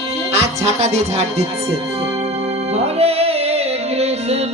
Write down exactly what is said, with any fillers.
আর ছাতা দিয়ে ঝাড় দিচ্ছে।